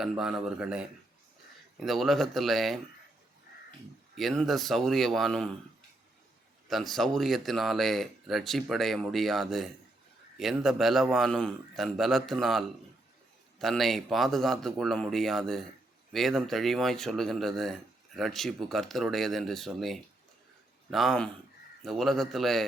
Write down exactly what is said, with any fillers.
அன்பானவர்களே, இந்த உலகத்தில் எந்த சௌரியவானும் தன் சௌரியத்தினாலே ரட்சிப்படைய முடியாது. எந்த பலவானும் தன் பலத்தினால் தன்னை பாதுகாத்து கொள்ள முடியாது. வேதம் தெளிவாய் சொல்லுகின்றது, ரட்சிப்பு கர்த்தருடையது என்று சொல்லி. நாம் இந்த உலகத்தில்